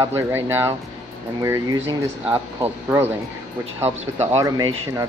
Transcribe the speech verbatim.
tablet right now, and we're using this app called Growlink, which helps with the automation of